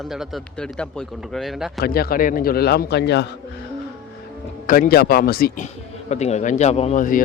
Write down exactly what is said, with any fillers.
அந்த இடத்த தேடி தான் போய் கொண்டிருக்கிறேன். ஏன்னா கஞ்சா கடைன்னு சொல்லலாம். கஞ்சா கஞ்சா பாமசி பார்த்தீங்களா, கஞ்சா பாமசி